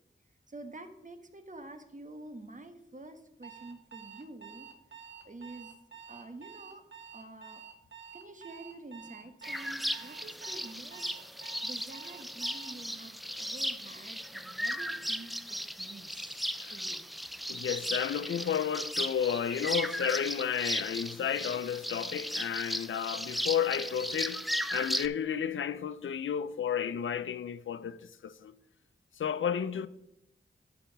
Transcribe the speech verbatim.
So that makes me to ask you my first question for you is, uh, you know, uh, can you share your insights on what is the most bizarre dream you have ever had and what do you think it means to you? Yes, I'm looking forward to uh, you know sharing my uh, insight on this topic. And uh, before I proceed, I'm really really thankful to you for inviting me for this discussion. So, according to